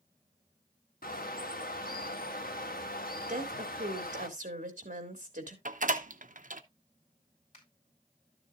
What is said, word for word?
Death approved of Sir Richmond's determination.